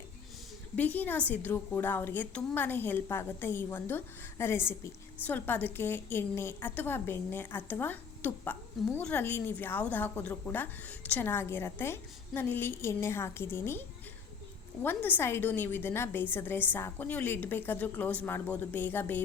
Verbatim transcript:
Beginners ಇದ್ದರೂ ಕೂಡ ಅವರಿಗೆ ತುಂಬಾ ಹೆಲ್ಪ್ ಆಗುತ್ತೆ ಈ ಒಂದು ರೆಸಿಪಿ. ಸ್ವಲ್ಪ ಅದಕ್ಕೆ ಎಣ್ಣೆ ಅಥವಾ ಬೆಣ್ಣೆ ಅಥವಾ ತುಪ್ಪ ಮೂರರಲ್ಲಿ ನೀವು ಯಾವುದು ಹಾಕಿದ್ರೂ ಕೂಡ ಚೆನ್ನಾಗಿರುತ್ತೆ. ನಾನಿಲ್ಲಿ ಎಣ್ಣೆ ಹಾಕಿದ್ದೀನಿ. ಒಂದು ಸೈಡು ನೀವು ಇದನ್ನು ಬೇಯಿಸಿದ್ರೆ ಸಾಕು. ನೀವು ಲಿಡ್ ಬೇಕಾದರೂ ಕ್ಲೋಸ್ ಮಾಡ್ಬೋದು, ಬೇಗ ಬೇಯ